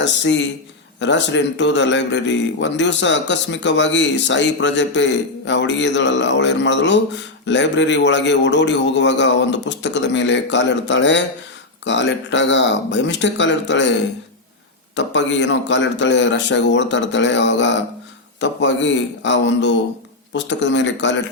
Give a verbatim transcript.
C ರಶ್ಡ್ in to the library. ಒಂದು ದಿವಸ ಆಕಸ್ಮಿಕವಾಗಿ ಸಾಯಿ ಪ್ರಜಾಪತಿ ಆ ಹುಡುಗಿ ಇದ್ದಳಲ್ಲ, ಅವಳು ಏನು ಮಾಡಿದಳು, ಲೈಬ್ರರಿ ಒಳಗೆ ಓಡೋಡಿ ಹೋಗುವಾಗ ಒಂದು ಪುಸ್ತಕದ ಮೇಲೆ ಕಾಲಿಡ್ತಾಳೆ. ಕಾಲಿಟ್ಟಾಗ ಬೈ ಮಿಸ್ಟೇಕ್ ಕಾಲಿಡ್ತಾಳೆ, ತಪ್ಪಾಗಿ ಏನೋ ಕಾಲಿಡ್ತಾಳೆ, ರಶ್ ಆಗಿ ಓಡ್ತಾ ಇರ್ತಾಳೆ. ಆವಾಗ ತಪ್ಪಾಗಿ ಆ ಒಂದು ಪುಸ್ತಕದ ಮೇಲೆ ಕಾಲಿಟ್ಟ